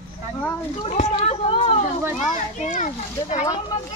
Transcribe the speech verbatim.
हाँ